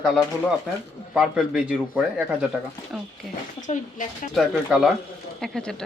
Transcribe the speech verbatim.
Colour হলো আপনার purple বেজের উপরে এক হাজার টাকা। ওকে, আচ্ছা ওই ব্ল্যাক টাইপের কালার এক হাজার টাকা।